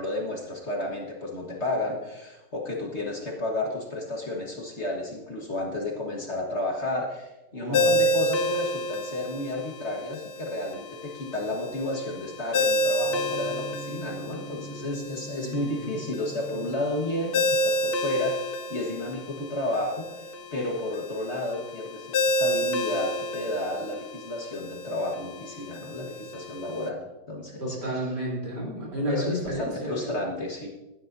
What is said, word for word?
lo demuestras claramente, pues no te pagan, o que tú tienes que pagar tus prestaciones sociales incluso antes de comenzar a trabajar, y un montón de cosas que resultan ser muy arbitrarias y que realmente te quitan la motivación de estar en un trabajo fuera de la oficina, ¿no? Entonces es, es, es muy difícil, o sea, por un lado bien, porque estás por fuera y es dinámico tu trabajo, pero por otro lado pierdes esa estabilidad que te da la legislación del trabajo en oficina, ¿no? La legislación laboral. Entonces, Totalmente, ¿no? Hay una gran eso es bastante diferencia. frustrante, sí.